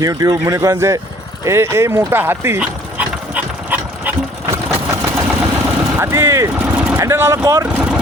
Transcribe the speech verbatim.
কেউ কেউ মনে করেন যে এই এই মোটা হাতি হাতি হ্যান্ডেল আলো কর